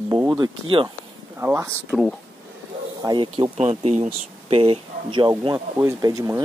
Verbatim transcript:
boldo aqui, ó, alastrou. Aí aqui eu plantei uns pés de alguma coisa, pé de manga.